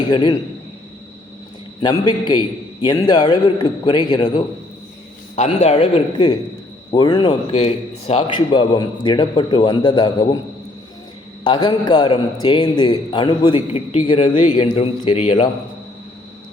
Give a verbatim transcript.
களில் நம்பிக்கை எந்த அளவிற்கு குறைகிறதோ அந்த அளவிற்கு உள்நோக்கு சாட்சிபாவம் திடப்பட்டு வந்ததாகவும் அகங்காரம் தேய்ந்து அனுபூதி கிட்டுகிறது என்றும் தெரியலாம்.